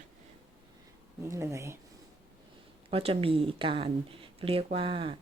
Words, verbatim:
นี่เลยก็จะมีการเรียกว่า